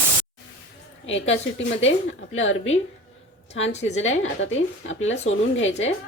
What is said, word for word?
एका शिट्टीमध्ये आपलं अरबी छान शिजलं आहे. आता ते आपल्याला सोलून घ्यायचं आहे.